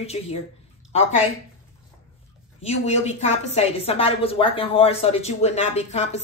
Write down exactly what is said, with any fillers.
future here. Okay? You will be compensated. Somebody was working hard so that you would not be compensated.